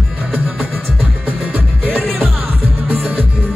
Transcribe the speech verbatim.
(no speech)